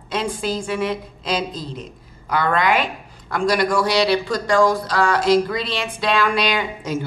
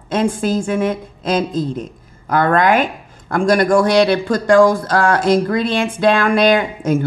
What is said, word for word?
and season it and eat it. All right. I'm going to go ahead and put those uh, ingredients down there.